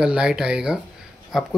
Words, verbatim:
light आएगा आपको